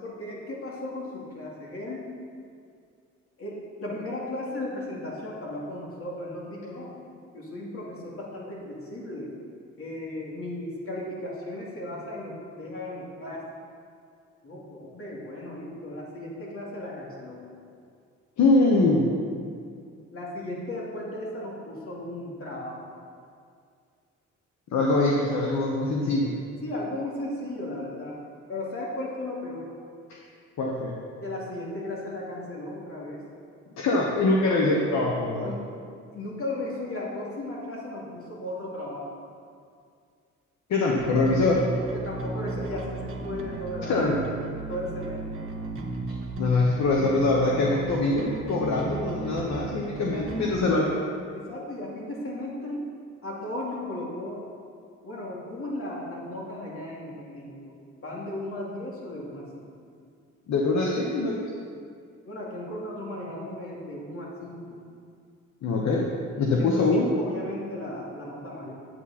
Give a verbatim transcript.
Porque, ¿qué pasó con su clase? ¿Eh? Eh, la primera clase de presentación, también como nosotros nos dijo, yo soy un profesor bastante flexible. Eh, mis calificaciones se basan en lo que ustedes hagan en clase. No, hombre, bueno, listo. La siguiente clase la canceló. Hmm. La siguiente después de esa nos puso un trabajo. Algo bien, algo sencillo. Sí, algo muy sencillo, la verdad. Pero ¿sabes cuál fue lo peor? ¿Cuál fue? Que la siguiente clase la canceló otra vez. Y nunca le hizo el trabajo. Nunca lo hizo y la próxima clase nos puso otro trabajo. ¿Qué tal? ¿Profesor? Que tampoco ese día se puede todo ese día. No, no, es profesor, la verdad que es conmigo, cobrando, nada más, únicamente menos el algo. Exacto, y a fin de semestre a todos nos colocó, bueno, ¿cómo es la, la nota allá en México? ¿Van de uno a diez o de uno a cinco? ¿De uno a cinco? Bueno, aquí en Colombia nosotros manejamos de uno a cinco. Ok, ¿y te puso uno? Obviamente la, la nota mayor.